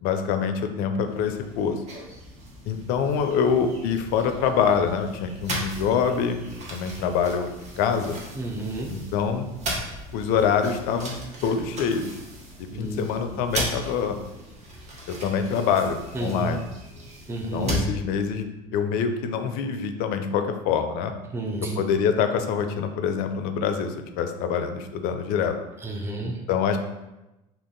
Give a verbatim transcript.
basicamente o tempo é para esse curso. Então eu e fora trabalho, né, eu tinha aqui um job, também trabalho em casa, uhum. Então os horários estavam todos cheios. E fim de semana eu também estava, eu também trabalho uhum. online. Uhum. Então esses meses eu meio que não vivi também de qualquer forma, né? Uhum. Eu poderia estar com essa rotina, por exemplo, no Brasil, se eu estivesse trabalhando e estudando direto. Uhum. Então acho